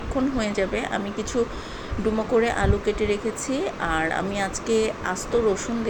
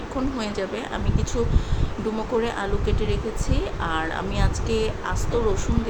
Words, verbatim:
অনেকক্ষণ হয়ে যাবে। আমি কিছু ডুমো করে আলু কেটে রেখেছি, আর আমি আজকে আস্ত রসুন